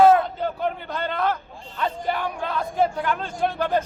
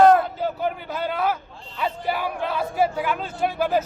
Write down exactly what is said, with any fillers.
কর্মী ভাইরা আজকে আমরা আজকে থেকে আনুষ্ঠানিকভাবে